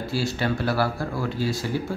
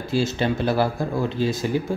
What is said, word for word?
है स्टैंप लगाकर और ये स्लिप